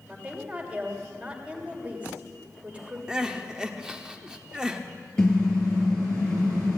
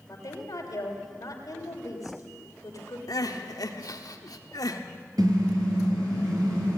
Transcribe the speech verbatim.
But they were not ill, not in the least, which proved